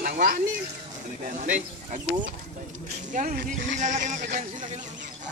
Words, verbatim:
Tangwaan eh. Ago. Yan, hindi nilalaki mo kagyan sila.